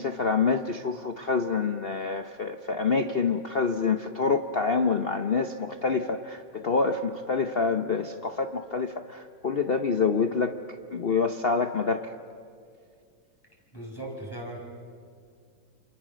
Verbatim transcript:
مسافر عمال تشوفه تخزن في, في أماكن وتخزن في طرق تعامل مع الناس مختلفة بطوائف مختلفة بثقافات مختلفة. كل ده بيزود لك ويوسع لك مداركك. بالظبط فعلا.